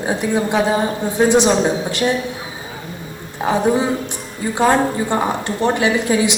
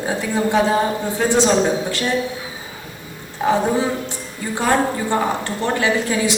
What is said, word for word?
I think നമുക്ക് അത് preferences ഉണ്ട്. പക്ഷെ അതും U can't U to what level can you